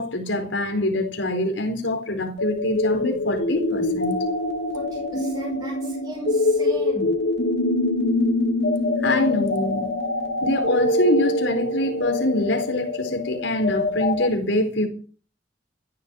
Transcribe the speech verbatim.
Japan did a trial and saw productivity jump by forty percent. I know. They also used twenty-three percent less electricity and uh, printed way few